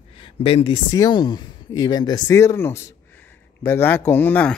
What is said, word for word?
bendición y bendecirnos, ¿verdad? Con una